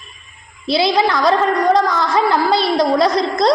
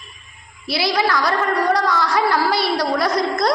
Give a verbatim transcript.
இறைவன் அவர்கள் மூலமாக நம்மை இந்த உலகிற்கு